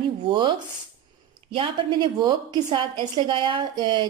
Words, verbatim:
works, यहाँ पर मैंने वर्क के साथ एस लगाया